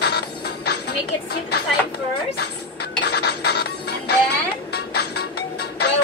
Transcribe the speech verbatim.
Make it sit aside first. And then, while